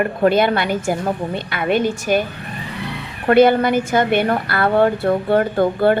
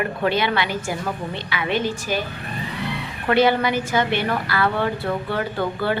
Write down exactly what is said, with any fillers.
ખોડિયાર માની જન્મભૂમિ આવેલી છે. ખોડિયાર માની છ બહેનો આવડ, જોગડ, તોગડ,